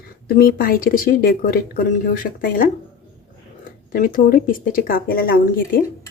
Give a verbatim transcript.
तुम्ही पाहिजे तशी डेकोरेट करून घेऊ शकता याला. तर मी थोडे पिस्त्याचे काप याला लावून घेते.